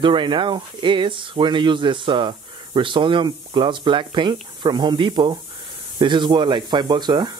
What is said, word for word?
do right now is we're gonna use this uh, Rust-Oleum gloss black paint from Home Depot. This is what, like five bucks, huh?